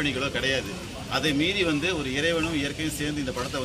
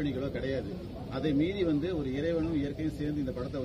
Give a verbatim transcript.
கிடையாது. அதை மீறி வந்து ஒரு இறைவனும் இயற்கையும் சேர்ந்து இந்த படத்தை